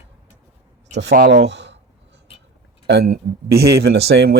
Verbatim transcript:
to follow and behave in the same way